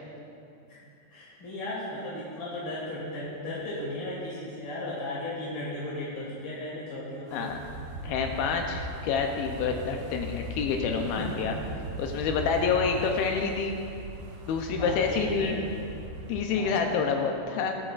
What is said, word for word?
नहीं यार, मतलब इतना तो डर डर डरते तो नहीं है ना किसी से यार। बता दिया तीन लड़के को डेट कर चुके हैं पहले, चौथी को। हाँ है पाँच, क्या थी पर डरते नहीं है, ठीक है चलो मान लिया। उसमें से बता दिया वो एक तो फ्रेंडली थी, दूसरी बस ऐसी थी, तीसरी के साथ थोड़ा बहुत था।